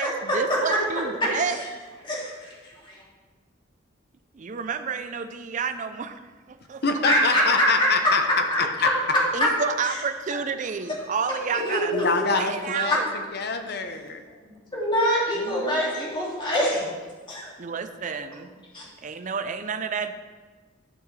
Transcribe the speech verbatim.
This what you get? You remember ain't no D E I no more. Equal opportunity. All of y'all gotta y'all gotta play together. Not equal rights, equal fight. Listen, ain't no, ain't none of that